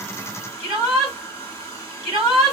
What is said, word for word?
Get off! Get off!